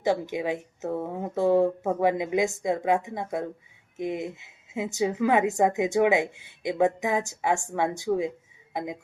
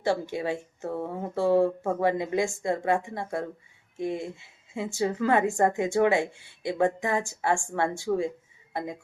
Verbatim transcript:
ઉત્તમ કહેવાય. તો હું તો ભગવાનને બ્લેસ કર પ્રાર્થના કરું કે મારી સાથે જોડાય એ બધા જ આસમાન છુવે અને